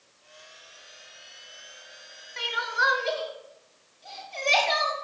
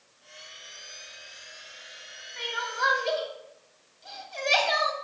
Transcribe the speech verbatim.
They don't love me. They don't